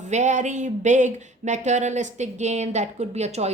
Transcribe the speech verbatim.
very big materialistic gain. That could be a choice